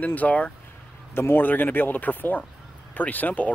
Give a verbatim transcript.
are, the more they're going to be able to perform. Pretty simple.